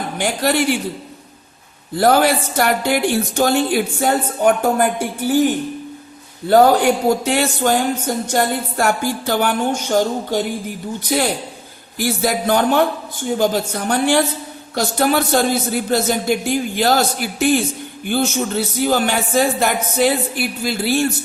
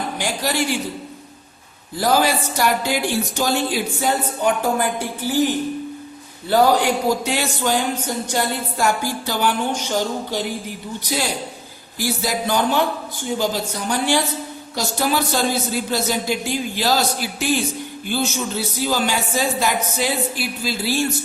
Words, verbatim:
મેં કરી દીધું. લવ has started installing itself automatically. લવ એ પોતે સ્વયં સંચાલિત સ્થાપિત થવાનું શરૂ કરી દીધું છે. Is that normal? શું એ બાબત સામાન્ય જ? Customer service representative yes it is. You should receive a message that says it will reinstall